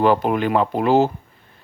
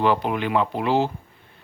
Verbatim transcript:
dua puluh lima puluh